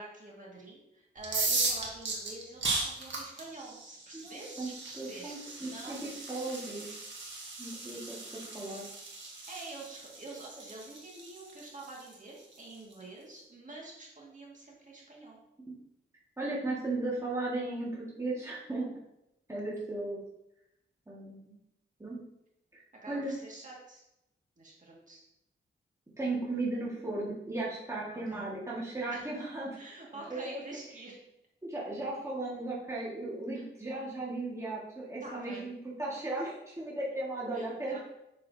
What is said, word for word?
aqui a Madrid, uh, eu falava inglês e eles falavam espanhol. Percebes? Não. É, eles, eles, ou seja, eles entendiam o que eu estava a dizer em inglês, mas respondiam-me sempre em espanhol. Olha, que nós estamos a falar em português. É ver se eu. Acaba por ser chato, mas pronto. Tenho comida no forno e acho que está a queimar. Estava a cheirar a queimado. Ok, tens que ir. Já, já falamos, ok. Eu ligo-te já, já de imediato. É tá só bem. Mesmo porque está a cheirar mesmo comida queimada. Olha, até. Tá.